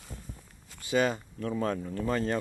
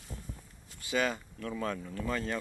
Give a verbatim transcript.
Все нормально, немає ніякого.